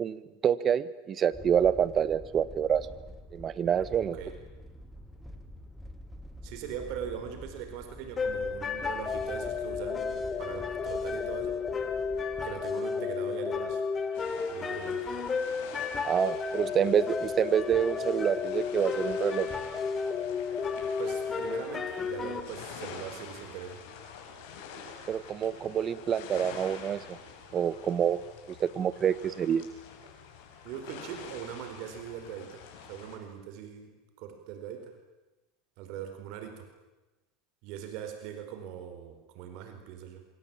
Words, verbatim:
un toque ahí y se activa la pantalla en su antebrazo. ¿Te imaginas eso o no? Sí sería, pero digamos yo pensaría que más pequeño, como un relojito de esos que usan para trotar y todo eso, que lo tengo integrado ya además. Ah, pero usted en vez de, usted en vez de un celular dice que va a ser un reloj. Pues primeramente ya luego pues el celular sí, sí, pero... Pero ¿cómo, cómo le implantarán a uno eso? ¿O cómo, usted cómo cree que sería? Yo creo que un chip o una manilla así delgadita, o sea, una manillita así delgadita, alrededor como un arito, y ese ya despliega como, como imagen, pienso yo.